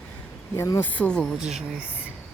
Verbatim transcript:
Я насолоджуюсь.